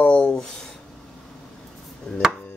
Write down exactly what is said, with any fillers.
And then